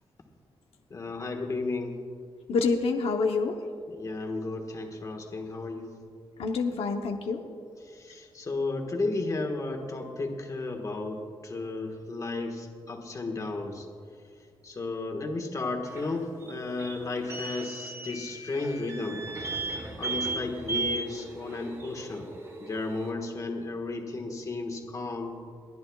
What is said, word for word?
Uh, hi, good evening. Good evening. How are you? Yeah, I'm good. Thanks for asking. How are you? I'm doing fine, thank you. So, today we have a topic uh, about uh, life's ups and downs. So, let me start. You know, uh, life has this strange rhythm, almost like waves on an ocean. There are moments when everything seems calm,